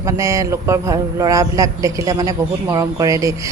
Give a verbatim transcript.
মানে লোকৰ ল'ৰাবিলাক দেখিলে মানে বহুত মৰম কৰে দেই।